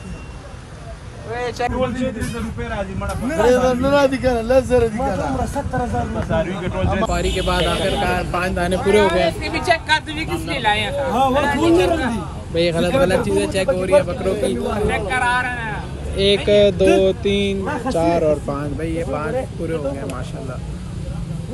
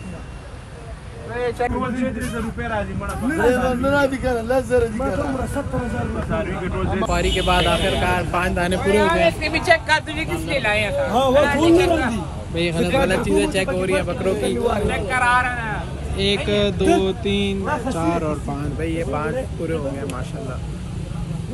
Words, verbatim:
ټول چتریس रुपए راځي مړه अधिकार है सर अधिकार सत्तर हज़ार सारी के टोल व्यापारी के बाद आखिरकार पांच दाने पूरे हो गए। इसके भी चेक कर दीजिए किस लिए लाए हैं। हां वो फूल नहीं रखती भाई, गलत गलत चीजें चेक हो रही है बकरों की। चेक करा रहे हैं एक दो तीन चार और पाँच भाई, ये पाँच पूरे हो गए माशाल्लाह।